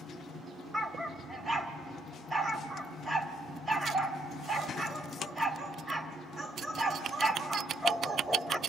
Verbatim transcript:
(no speech)